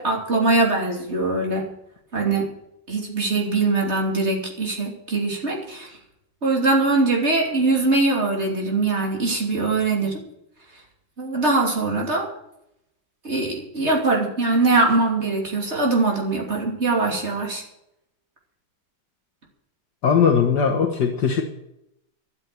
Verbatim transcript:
atlamaya benziyor öyle. Hani hiçbir şey bilmeden direkt işe girişmek. O yüzden önce bir yüzmeyi öğrenirim. Yani işi bir öğrenirim. Daha sonra da yaparım. Yani ne yapmam gerekiyorsa adım adım yaparım. Yavaş yavaş. Anladım ya, okey, teşekkür